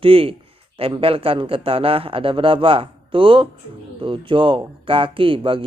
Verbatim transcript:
ditempelkan ke tanah ada berapa? Tuh tujuh. Kaki bagi